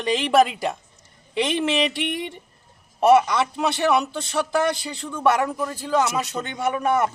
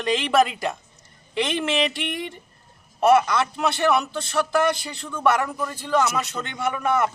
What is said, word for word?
এই বাড়িটা, এই মেয়েটির আট মাসের অন্তঃসত্ত্বা, সে শুধু বারণ করেছিল আমার শরীর ভালো না,